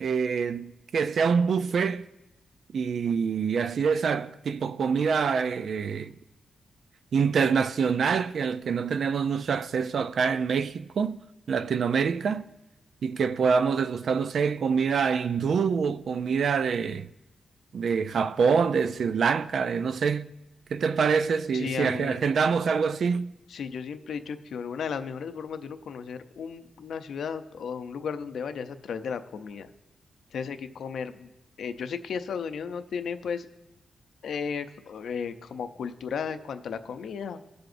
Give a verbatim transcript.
eh, que sea un buffet y así de esa tipo comida eh, internacional que, al que no tenemos mucho acceso acá en México, Latinoamérica, y que podamos degustar, no sé, comida hindú o comida de, de Japón, de Sri Lanka, de no sé. ¿Qué te parece si, Sí, si a ag- mí, agendamos algo así? sí, yo siempre he dicho que una de las mejores formas de uno conocer un- una ciudad o un lugar donde vaya es a través de la comida. Entonces hay que comer. Eh, yo sé que Estados Unidos no tiene pues eh, eh, como cultura en cuanto a la comida,